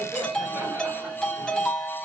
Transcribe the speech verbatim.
(no speech)